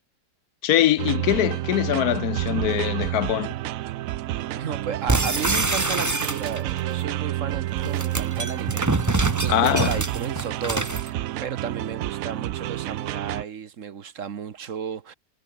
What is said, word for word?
Che, ¿y, y qué le, qué le llama la atención de, de Japón? No, pues a, a mí me encanta la cultura, yo soy muy fanático, me encanta el anime, entonces ah. por ahí comenzó todo, pero también me gustan mucho los samuráis, me gusta mucho